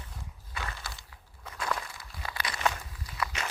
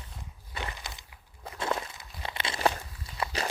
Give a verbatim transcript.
(no speech)